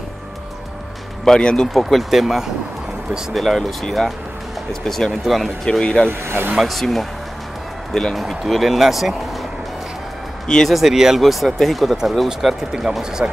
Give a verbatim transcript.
variando un poco el tema pues, de la velocidad, especialmente cuando me quiero ir al, al máximo de la longitud del enlace. Y ese sería algo estratégico, tratar de buscar que tengamos esa